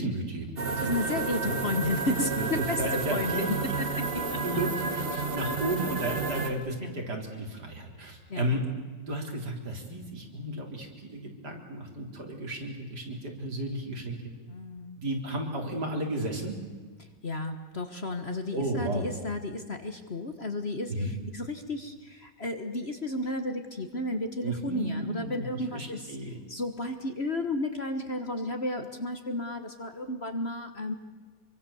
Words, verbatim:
Das ist eine sehr gute Freundin. Das ist eine beste Freundin. Nach oben und da, das gibt ja ganz viel Freiheit. Ja. Ähm, du hast gesagt, dass sie sich unglaublich viele Gedanken macht und tolle Geschenke, Geschenke, sehr persönliche Geschenke. Die haben auch immer alle gesessen? Ja, doch schon. Also die oh, ist da, wow. die ist da, die ist da echt gut. Also die ist, die ist richtig, äh, die ist wie so ein kleiner Detektiv, ne? Wenn wir telefonieren oder wenn irgendwas ist, sobald die irgendeine Kleinigkeit raus. Ich habe ja zum Beispiel mal, das war irgendwann mal, ähm,